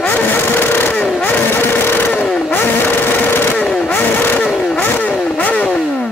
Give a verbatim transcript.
(no speech)